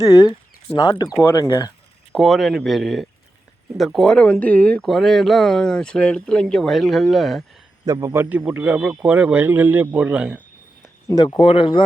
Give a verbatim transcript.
இது நாட்டு கோரைங்க, கோரைன்னு பேர். இந்த கோரை வந்து கோரையெல்லாம் சில இடத்துல இங்கே வயல்களில் இந்த பருத்தி போட்டுருக்காப்புல கோரை வயல்கள்லேயே போடுறாங்க. இந்த கோரை தான்